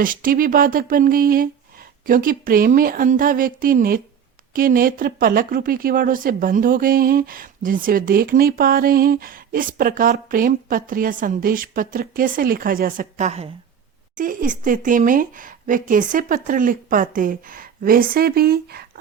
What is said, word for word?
दृष्टि भी बाधक बन गई है, क्योंकि प्रेम में अंधा व्यक्ति नेत्र के नेत्र पलक रूपी किवाड़ों से बंद हो गए हैं, जिनसे वे देख नहीं पा रहे हैं। इस प्रकार प्रेम पत्र या संदेश पत्र कैसे लिखा जा सकता है? इस स्थिति में वे कैसे पत्र लिख पाते? वैसे भी